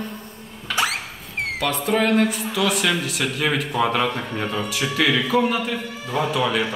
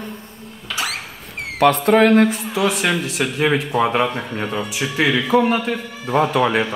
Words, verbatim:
Построенных сто семьдесят девять квадратных метров, четыре комнаты, два туалета.